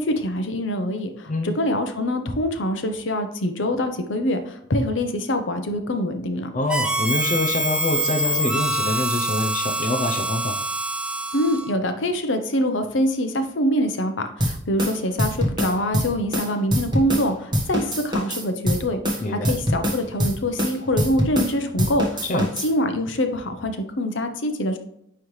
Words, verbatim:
具体还是因人而异。整个嗯。疗程呢，通常是需要几周到几个月，配合练习效果啊就会更稳定了。哦，有没有适合下班后在家自己练习的认知行为小疗法小方法？嗯，有的可以试着记录和分析一下负面的想法，比如说写下睡不着啊，就会影响到明天的工作，再思考是否绝对，还可以明白，小步的调整作息，或者用认知重构，把这样。今晚又睡不好换成更加积极的